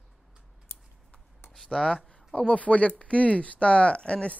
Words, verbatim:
Está. Alguma folha que está a